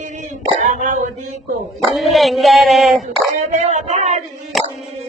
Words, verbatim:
Lengere